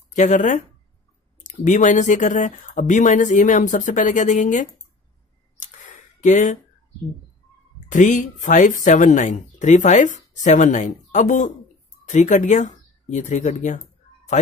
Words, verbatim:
क्या कर रहा है, बी माइनस ए कर रहा है। अब बी माइनस ए में हम सबसे पहले क्या देखेंगे कि three five seven nine, three five seven nine. अब थ्री कट गया, ये थ्री कट गया,